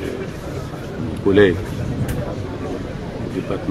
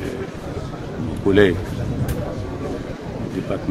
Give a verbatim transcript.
Mon collègue du département